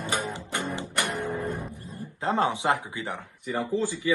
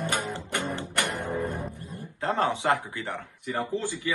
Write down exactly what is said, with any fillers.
Tämä on sähkökitara. Siinä on kuusi